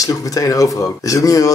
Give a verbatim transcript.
sloeg meteen over ook. Is ook niet meer